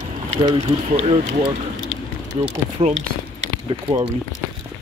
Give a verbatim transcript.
Very good for earthwork. Will confront the quarry